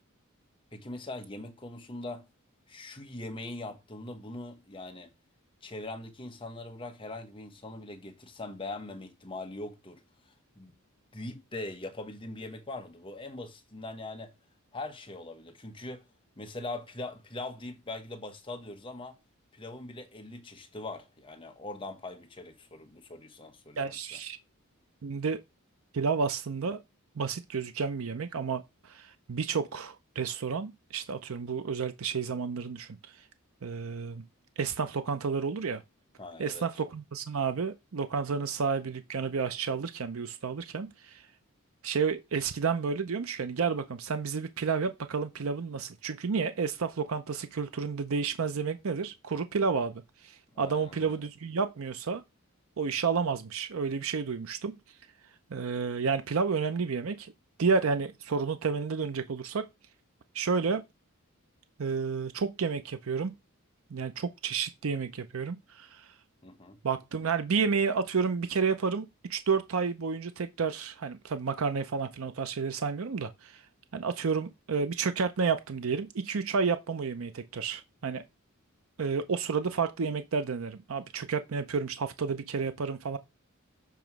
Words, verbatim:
Peki mesela yemek konusunda şu yemeği yaptığımda bunu yani çevremdeki insanları bırak herhangi bir insanı bile getirsem beğenmeme ihtimali yoktur deyip de yapabildiğim bir yemek var mıdır? Bu en basitinden yani her şey olabilir. Çünkü mesela pilav, pilav deyip belki de basit alıyoruz ama pilavın bile elli çeşidi var. Yani oradan pay biçerek soru, bu soruyu sana Yani soruyorum şu an. şimdi pilav aslında basit gözüken bir yemek ama birçok restoran işte atıyorum bu özellikle şey zamanlarını düşün. Ee, esnaf lokantaları olur ya. Ha Esnaf evet. lokantasını abi lokantanın sahibi dükkana bir aşçı alırken bir usta alırken şey eskiden böyle diyormuş ki hani gel bakalım sen bize bir pilav yap bakalım pilavın nasıl. Çünkü niye? Esnaf lokantası kültüründe değişmez demek nedir? Kuru pilav abi. Adam o Ha. pilavı düzgün yapmıyorsa o işi alamazmış. Öyle bir şey duymuştum. Ee, yani pilav önemli bir yemek. Diğer yani sorunun temeline dönecek olursak şöyle e, çok yemek yapıyorum. Yani çok çeşitli yemek yapıyorum. Hı hı. Baktım yani bir yemeği atıyorum bir kere yaparım. üç dört ay boyunca tekrar hani tabii makarnayı falan filan o tarz şeyleri saymıyorum da. Hani atıyorum e, bir çökertme yaptım diyelim. iki üç ay yapmam o yemeği tekrar. Hani e, o sırada farklı yemekler denerim. Abi çökertme yapıyorum işte haftada bir kere yaparım falan.